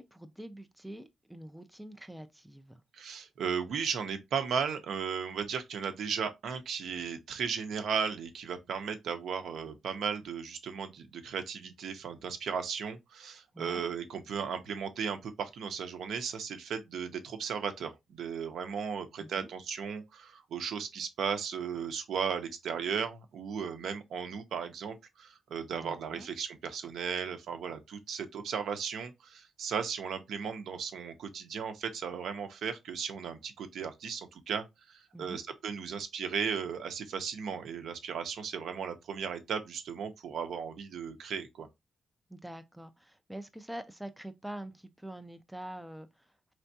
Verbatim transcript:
pour débuter une routine créative? Heu, oui, j'en ai pas mal, heu, on va dire qu'il y en a déjà un qui est très général et qui va permettre d'avoir, heu, pas mal de justement de de créativité, enfin d'inspiration, Ouais. heu et qu'on peut implémenter un peu partout dans sa journée. Ça, c'est le fait de d'être observateur, de vraiment, heu, prêter Mmh. attention aux choses qui se passent, heu, soit à l'extérieur ou, heu, même en nous, par exemple, heu, d'avoir de la D'accord. réflexion personnelle, enfin voilà, toute cette observation, ça, si on l'implémente dans son quotidien, en fait, ça va vraiment faire que si on a un petit côté artiste, en tout cas, heu, Mmh. ça peut nous inspirer, heu, assez facilement et l'inspiration, c'est vraiment la première étape justement pour avoir envie de créer, quoi. D'accord. Mais est-ce que ça ça crée pas un petit peu un état,